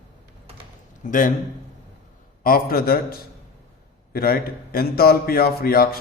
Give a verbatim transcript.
Then after that we write enthalpy of reaction.